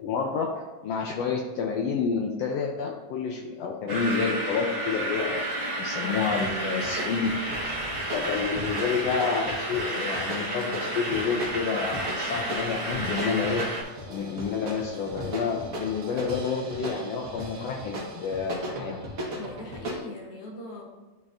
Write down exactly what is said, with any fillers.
مره مع شويه تمارين مبتدئه كل شويه، او تمارين اللي هي الطواقم كده اللي هي بيسموها السعودي. فكان بالنسبه لي ده شيء يعني مخصص في اليوم كده الساعه ثمانية الصبح ان انا ايه ان انا امارس رياضه. ده بالنسبه لي الرياضه دي يعني رقم واحد في حياتي.